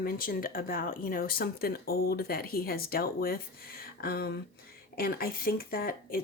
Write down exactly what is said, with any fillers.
mentioned about, you know, something old that he has dealt with. Um, and I think that it